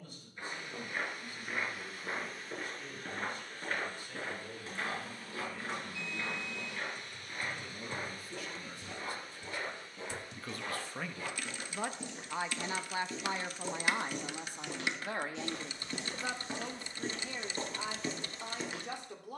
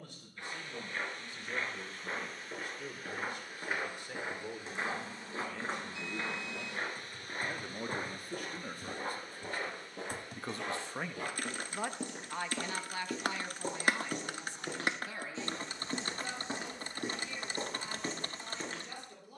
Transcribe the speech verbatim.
Because it was framed. But I cannot flash fire from my eyes unless I am very angry.